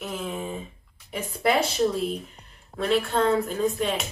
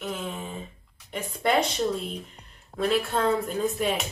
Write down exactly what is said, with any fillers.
And especially when it comes, and it's that